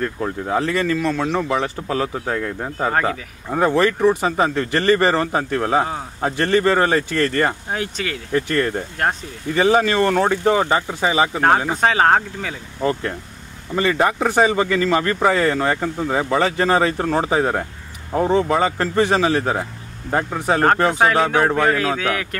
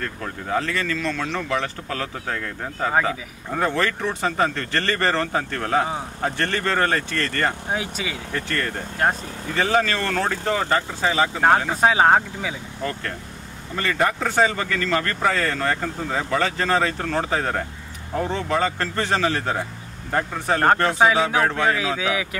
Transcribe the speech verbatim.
ಇಟ್ಕೊಳ್ತಿದೆ. ಅಲ್ಲಿಗೆ ನಿಮ್ಮ ಮಣ್ಣು ಬಹಳಷ್ಟು ಫಲವತ್ತತೆ ಆಗಿದೆ ಅಂತ ಅರ್ಥ. ಅಂದ್ರೆ ವೈಟ್ ರೂಟ್ಸ್ ಅಂತ ಅಂತೀವಿ, ಜೆಲ್ಲಿ ಬೇರು ಅಂತ ಅಂತೀವಲ್ಲ, ಆ ಜೆಲ್ಲಿ ಬೇರು ಎಲ್ಲ ಹೆಚ್ಚಿಗೆ ಇದೆಯಾ? ಹೆಚ್ಚಿಗೆ ಇದೆ, ಹೆಚ್ಚಿಗೆ ಇದೆ, ಜಾಸ್ತಿ ಇದೆ. ಇದೆಲ್ಲ ನೀವು ನೋಡಿದ್ದು ಡಾಕ್ಟರ್ ಸಾಯಿಲ್ ಹಾಕಿದ್ಮೇಲೆ. ಓಕೆ. ಆಮೇಲೆ ಈ ಡಾಕ್ಟರ್ ಸಾಯಿಲ್ ಬಗ್ಗೆ ನಿಮ್ಮ ಅಭಿಪ್ರಾಯ ಏನು? ಯಾಕಂತಂದ್ರೆ ಬಹಳಷ್ಟು ಜನ ರೈತರು ನೋಡ್ತಾ ಇದ್ದಾರೆ, ಅವರು ಬಹಳ ಕನ್ಫ್ಯೂಷನ್ ಅಲ್ಲಿ ಇದ್ದಾರೆ. ಡಾಕ್ಟರ್ ಸಾಯಿಲ್ ಉಪಯೋಗಿಸೋದಾ ಬೇಡವಾ ಏನು ಅಂತ.